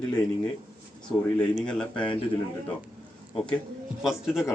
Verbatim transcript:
Lining sorry lining അല്ല pant ഇതിലുണ്ട് കേട്ടോ. Okay, first